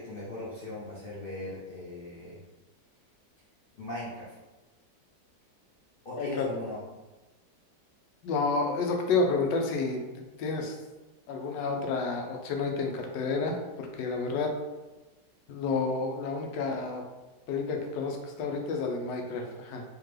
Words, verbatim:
tu mejor opción va a ser ver eh, Minecraft. ¿O tienes alguna? No, es lo que te iba a preguntar si tienes alguna otra opción ahorita en cartelera, porque la verdad, lo, la única película que conozco que está ahorita es la de Minecraft. Ajá.